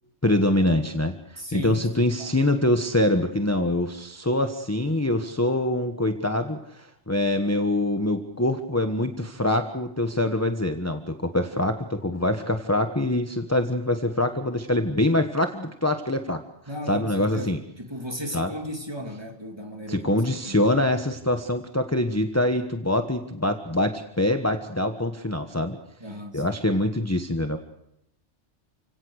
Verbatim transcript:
predominante, né? Então, Sim. se tu ensina o teu cérebro que não, eu sou assim, eu sou um coitado, é, meu, meu corpo é muito fraco, o teu cérebro vai dizer, não, teu corpo é fraco, teu corpo vai ficar fraco, e se tu tá dizendo que vai ser fraco, eu vou deixar ele bem mais fraco do que tu acha que ele é fraco, Não, não, sabe? Um com negócio certeza. assim, Tipo, você se tá? condiciona, né? do- da maneira Se que você vive. condiciona a essa situação que tu acredita e tu bota e tu bate, bate pé, bate dá o ponto final, sabe? Aham, Eu acho sim. que é muito disso, entendeu?